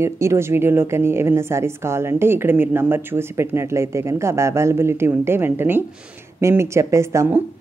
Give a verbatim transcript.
ఈ రోజు వీడియోలో కానీ ఏమైనా సారీస్ కావాలంటే ఇక్కడ మీరు నంబర్ చూసి పెట్టినట్లయితే కనుక అవైలబిలిటీ ఉంటే వెంటనే మేము మీకు చెప్పేస్తాము.